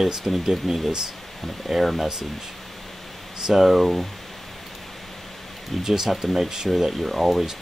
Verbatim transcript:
it's going to give me this kind of error message. So you just have to make sure that you're always